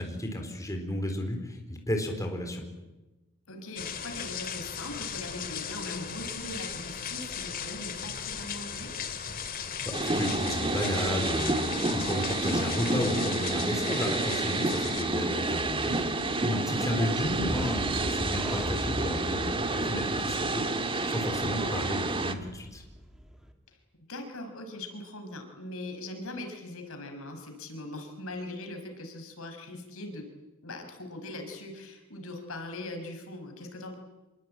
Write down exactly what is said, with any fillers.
indiquer qu'un sujet non résolu, il pèse sur ta relation. Ok, je crois qu'il y a des choses simples pour regarder le lien, même retrouver la connexion si le problème n'est pas totalement réglé. Bah, tu fais des choses banales, ou comment partager un repas, ou comment donner un message à la personne, ça peut t'aider à intervenir. Et un petit clin d'œil doux, moi, c'est souvent partagé pour avoir une partie de la complicité, sans forcément parler de problème tout de suite. D'accord, ok, je comprends bien. Mais j'aime bien maîtriser quand même hein, ces petits moments, malgré le fait que ce soit risqué de bah, trop compter là-dessus ou de reparler euh, du fond. Qu'est-ce que t'en penses?